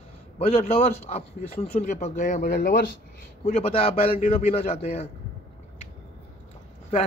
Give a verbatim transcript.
Budget lovers, आप ये सुन सुन के पक गए हैं बजट लवर्स। मुझे पता है आप वैलेंटिनो पीना चाहते हैं,